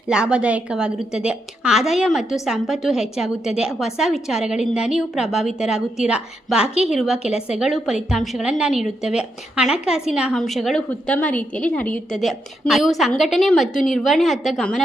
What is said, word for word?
ಲಾಭದಾಯಕವಾಗಿರುತ್ತದೆ. ಆದಾಯ ಮತ್ತು ಸಂಪತ್ತು ಹೆಚ್ಚಾಗುತ್ತದೆ. ಹೊಸ ವಿಚಾರಗಳಿಂದ ನೀವು ಪ್ರಭಾವಿತರಾಗುತ್ತೀರಾ. ಬಾಕಿ ಇರುವ ಕೆಲಸಗಳು ಫಲಿತಾಂಶಗಳನ್ನು ನೀಡುತ್ತವೆ. ಹಣಕಾಸಿನ ಅಂಶಗಳು ಉತ್ತಮ ರೀತಿಯಲ್ಲಿ ನಡೆಯುತ್ತದೆ. ನೀವು ಸಂಘಟನೆ ಮತ್ತು ನಿರ್ವಹಣೆ ಹತ್ತ ಗಮನ